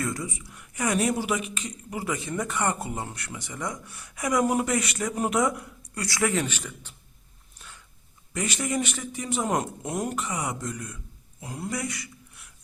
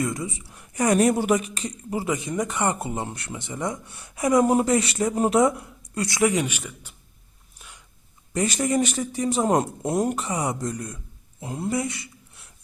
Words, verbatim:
diyoruz. Yani buradaki buradakinde K kullanmış mesela. Hemen bunu beş ile, bunu da üç ile genişlettim. beş ile genişlettiğim zaman on K bölü on beş